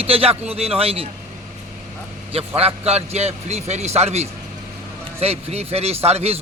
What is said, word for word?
যা কোনোদিন হয়নি যে ফরাক্কার যে ফ্রি ফেরি সার্ভিস, সেই ফ্রি ফেরি সার্ভিস